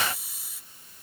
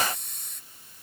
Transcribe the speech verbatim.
(no speech)